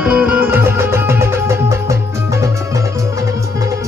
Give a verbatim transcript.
(no speech)